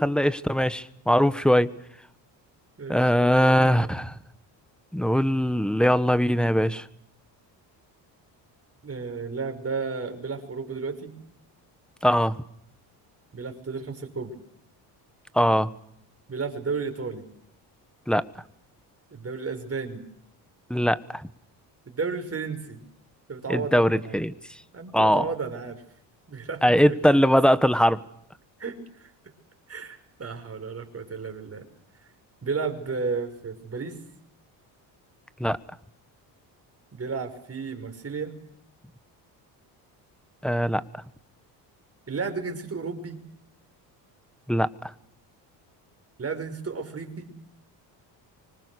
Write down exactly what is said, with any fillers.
خلى قشطة ماشي معروف شوية. ماشي. آه نقول يلا بينا يا باشا. آه، اللاعب ده بيلعب في أوروبا دلوقتي. اه. بيلعب في الدوري الخمسة الكبرى. اه. بيلعب في الدوري الإيطالي. لا. الدوري الأسباني. لا. الدوري الفرنسي. أنت بتعوض الدوري أنا. الفرنسي. أنت بتعوض اه. أنا عارف. بيلعب في آه، الدوري انت اللي الفرنسي. بدأت الحرب. لا حول ولا قوة إلا بالله. بيلعب آه، في في باريس. لا. بيلعب في مارسيليا. آه لا. اللاعب ده جنسيته أوروبي. لا. اللاعب ده جنسيته أفريقي.